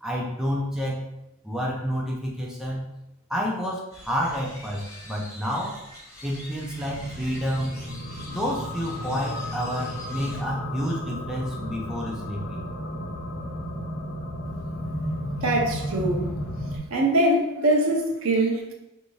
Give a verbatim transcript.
I don't check work notification. I was hard at first, but now it feels like freedom. Those few quiet hours make a huge difference before sleeping. That's true. And then there's this guilt